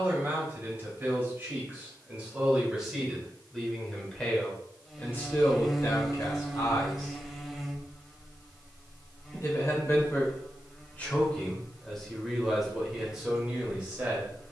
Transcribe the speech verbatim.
The color mounted into Phil's cheeks and slowly receded, leaving him pale and still with downcast eyes. If it hadn't been for choking as he realized what he had so nearly said,